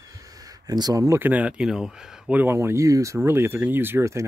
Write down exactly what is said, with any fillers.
And so I'm looking at, you know, what do I want to use? And really, if they're going to use urethane,